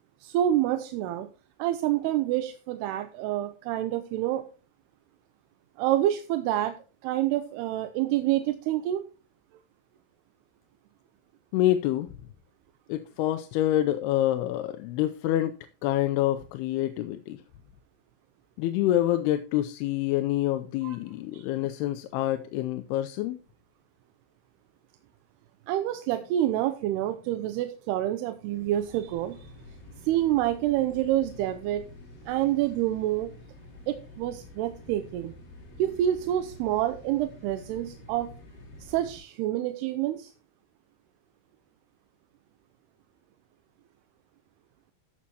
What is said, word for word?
So much now. I sometimes wish for that uh, kind of, you know, uh, wish for that kind of uh, integrative thinking. Me too. It fostered a different kind of creativity. Did you ever get to see any of the Renaissance art in person? I was lucky enough, you know, to visit Florence a few years ago. Seeing Michelangelo's David and the Duomo, it was breathtaking. You feel so small in the presence of such human achievements.